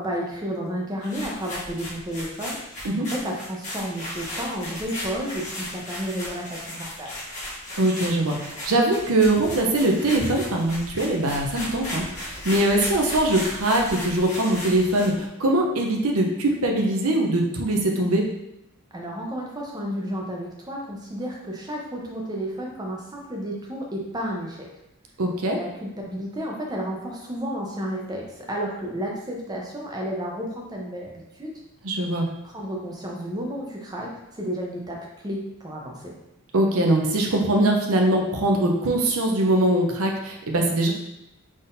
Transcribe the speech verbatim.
pas écrire dans un carnet après avoir fait son téléphone. Mm-hmm. En fait, ça transforme ce temps en vraie pause et puis ça permet de réduire la fatigue mentale. Ok, je vois. J'avoue que remplacer le téléphone par un rituel, bah, ça me tente. Hein. Mais euh, si un soir je craque et que je reprends mon téléphone, comment éviter de culpabiliser ou de tout laisser tomber? Alors encore une fois, sois indulgente avec toi, considère que chaque retour au téléphone comme un simple détour et pas un échec. Ok. La culpabilité, en fait, elle renforce souvent l'ancien réflexe, alors que l'acceptation, elle aide à reprendre ta nouvelle habitude. Je vois. Prendre conscience du moment où tu craques, c'est déjà une étape clé pour avancer. Ok, donc si je comprends bien, finalement, prendre conscience du moment où on craque, et ben c'est déjà...